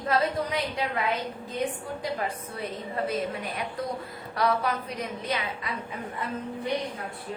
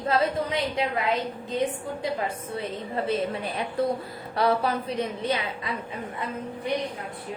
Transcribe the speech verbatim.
কিভাবে তোমরা এটার রাইট গেস করতে পারছো এইভাবে, মানে এত confidently, I am really not sure.